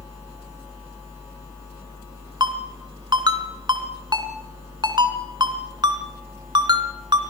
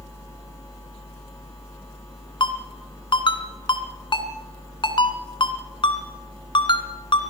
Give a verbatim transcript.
(no speech)